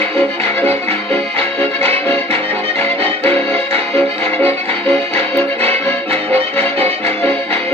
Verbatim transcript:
(no speech)